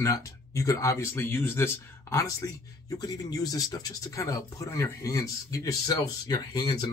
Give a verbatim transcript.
nut. You could obviously use this. Honestly, you could even use this stuff just to kind of put on your hands. Give yourselves, your hands, an